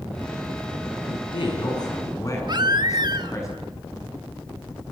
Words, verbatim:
Dear Lord, well, that's crazy.